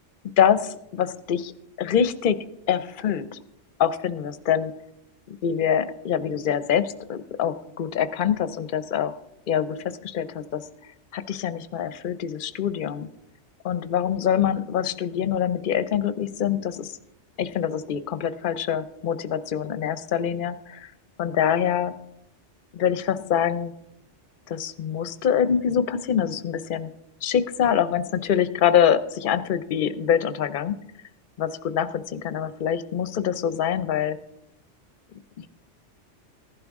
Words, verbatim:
das, was dich richtig erfüllt, auch finden wirst. Denn wie wir ja, wie du sehr selbst äh, auch gut erkannt hast und das auch, ja, gut festgestellt hast, das hat dich ja nicht mal erfüllt, dieses Studium. Und warum soll man was studieren, nur damit die Eltern glücklich sind? Das ist ich finde, das ist die komplett falsche Motivation in erster Linie. Von daher würde ich fast sagen, das musste irgendwie so passieren. Das ist so ein bisschen Schicksal, auch wenn es natürlich gerade sich anfühlt wie ein Weltuntergang, was ich gut nachvollziehen kann. Aber vielleicht musste das so sein, weil